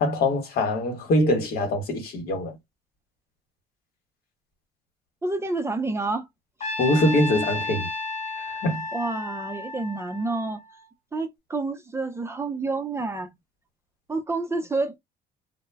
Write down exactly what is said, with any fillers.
它通常会跟其他东西一起用的。不是电子产品哦。不是电子产品。哇，有一点难哦。在公司的时候用啊，我公司除了